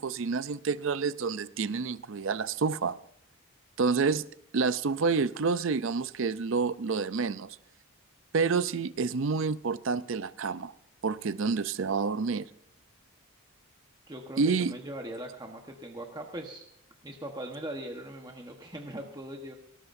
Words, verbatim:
cocinas integrales donde tienen incluida la estufa. Entonces, la estufa y el closet, digamos que es lo, lo de menos. Pero sí es muy importante la cama, porque es donde usted va a dormir. Yo creo que yo me Y llevaría la cama que tengo acá, pues mis papás me la dieron, me imagino que me la puedo yo.